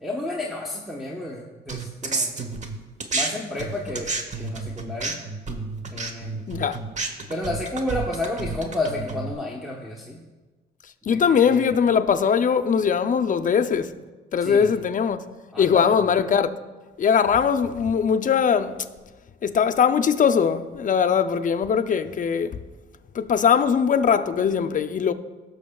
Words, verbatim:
Era muy venenoso también, güey. Este, más en prepa que, que en la secundaria. Eh, ya. Pero en la secu me la pasaba con mis compas, de que jugando Minecraft y así. Yo también, fíjate, me la pasaba yo, nos llevábamos los D S, tres sí. D S teníamos, y jugábamos Mario Kart. Y agarramos mucha... Estaba, estaba muy chistoso, la verdad, porque yo me acuerdo que, que pues pasábamos un buen rato casi siempre, y lo